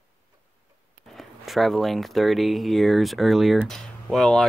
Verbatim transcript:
traveling thirty years earlier. Well, I